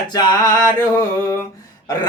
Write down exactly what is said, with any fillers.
चार हो